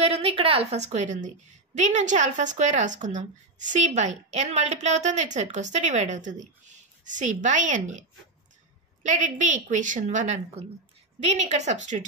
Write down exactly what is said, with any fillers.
Square ఉంది, ఇక్కడ alpha square ఉంది. దీని నుంచి alpha square రాసుకుందాం. C by N multiply అవుతుంది, ఇటు సైడ్కి వస్తే డివైడ్ అవుతుంది. C by ఎన్ఏ let it be equation one అనుకుందాం. దీన్ని ఇక్కడ సబ్స్టిట్యూట్